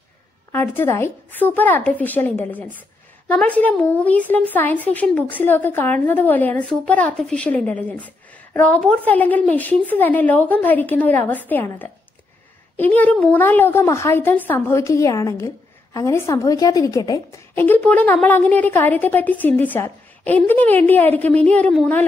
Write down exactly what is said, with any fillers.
അടുത്തതായി super artificial intelligence. നമ്മൾ ചില മൂവീസിലും സയൻസ് ഫിക്ഷൻ ബുക്സിലും ഒക്കെ കാണുന്നത് പോലെയാണ് സൂപ്പർ ആർട്ടിഫിഷ്യൽ ഇന്റലിജൻസ്. റോബോട്ട്സ് അല്ലെങ്കിൽ മെഷീൻസ് തന്നെ ലോകം ഭരിക്കുന്ന ഒരു അവസ്ഥയാണത്. ഇനി ഒരു മൂന്നാം ലോക മഹായുദ്ധം സംഭവിക്കുകയാണെങ്കിൽ, അങ്ങനെ സംഭവിക്കാതിരിക്കട്ടെ, എങ്കിൽ പോലും നമ്മൾ അങ്ങനെ ഒരു കാര്യത്തെപ്പറ്റി ചിന്തിച്ചാൽ എന്തിനു വേണ്ടിയായിരിക്കും ഇനി ഒരു മൂന്നാം